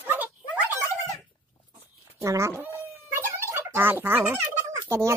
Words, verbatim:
ना बना हाँ दिखाओ क्या दिया